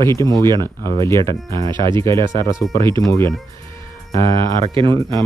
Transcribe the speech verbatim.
Hit മൂവിയാണ് വലിയേട്ടൻ. Shaji Kailas സാറുടെ super hit മൂവിയാണ്. അറക്കൻ